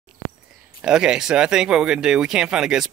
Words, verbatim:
Okay, so I think what we're going to do, we can't find a good spot.